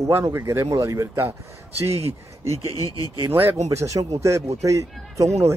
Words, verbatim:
cubanos que queremos la libertad, sí, y que, y, y que no haya conversación con ustedes, porque ustedes son unos